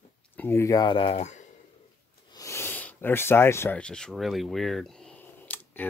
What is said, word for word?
you got uh, their size chart's just really weird. And